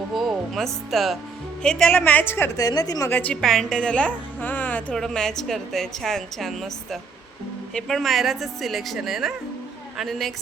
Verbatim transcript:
हो मस्त. हे त्याला मॅच करतंय ना, ती मगाची पॅन्ट आहे त्याला. हां थोडं मॅच करतंय. छान छान मस्त. हे पण मायराचंच सिलेक्शन आहे ना. आणि नेक्स्ट